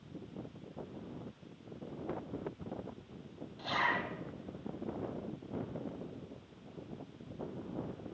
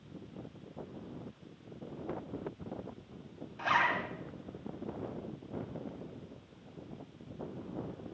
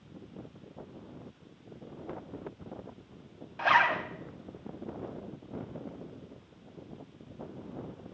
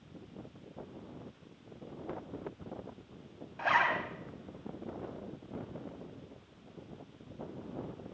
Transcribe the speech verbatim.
(no speech)